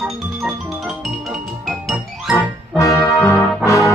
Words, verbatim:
(no speech)